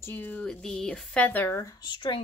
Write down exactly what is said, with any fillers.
do the feather string